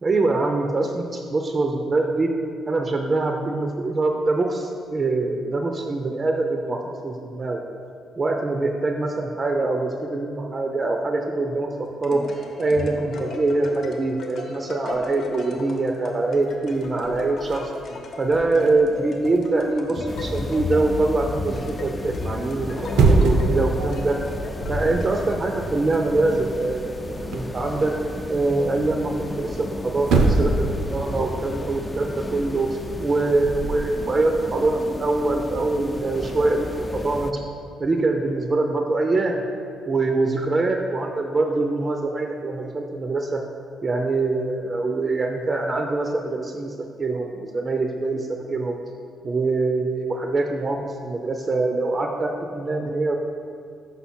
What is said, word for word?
ايوه يا عم، انت اصلا بص، هو الذكريات دي انا بشبهها بكلمه ده ده بوكس، إيه، ده بوكس البني ادم اللي محطوط في دماغه. وقت ما بيحتاج مثلا حاجه او بيستفيد منه حاجه او حاجه تيجي قدامه تفكره، ايا يكن كانت ايه هي الحاجه دي، كانت مثلا على هيئه اغنيه، كانت على هيئه كلمه، على هيئه شخص. فده آه، بي- بيبدا يبص في الصندوق ده ويطلع منه الفكره دي كانت مع مين ومين وكده والكلام ده. فانت اصلا حياتك كلها مليانه ذكريات. انت عندك آه، ايام ما كنت لسه في الحضانه، لسه داخل الحضانه والكلام ده والكلام ده كله، و- و- وايام الحضانه في الاول، في اول شويه في الحضانه، فدي كانت بالنسبه لك برضه ايام و- وذكريات. وعندك برضه ان هو زمايلك لما دخلت المدرسه، يعني أو يعني انت انا عندي مثلا مدرسين لسه فاكرهم، وزمايلي في ابتدائي لسه فاكرهم، و- وحاجات ومواقف في المدرسه لو قعدت احكي منها ان هي